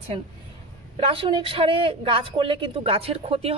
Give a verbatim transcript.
রাসায়নিক সারে গাছ করলে কিন্তু গাছের ক্ষতি